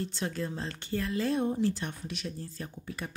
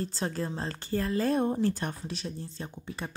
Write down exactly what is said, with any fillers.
Naitwa Malikia. Leo nitawafundisha jinsi ya kupika